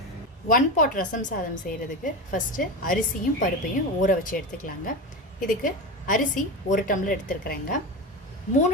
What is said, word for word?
One pot ரசம் சாதம் செய்கிறதுக்கு first அரிசியும் பருப்பையும் ஊற வச்சு எடுத்துக்கலாங்க. இதுக்கு அரிசி ஒரு டம்ளர் எடுத்துருக்குறேங்க. மூணு